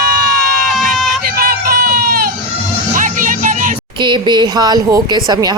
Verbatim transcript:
के बेहाल हो के सब यहाँ